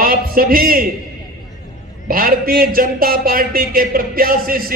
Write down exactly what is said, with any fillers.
आप सभी भारतीय जनता पार्टी के प्रत्याशी